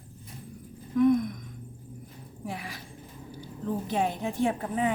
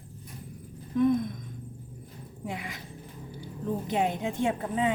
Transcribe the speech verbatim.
อืมเนี่ยลูกใหญ่ถ้าเทียบกับหน้า